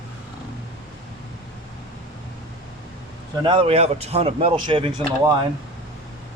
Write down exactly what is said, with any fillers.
So now that we have a ton of metal shavings in the line,